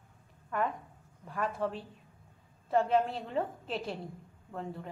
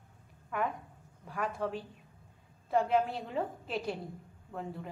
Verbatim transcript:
আর ভাত হবেই। তো আগে আমি এগুলো কেটে নিই বন্ধুরা।